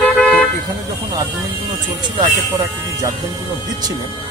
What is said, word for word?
তো এখানে যখন আর্গুমেন্টগুলো চলছিল, একের পর এক জাজমেন্টগুলো দিচ্ছিলেন,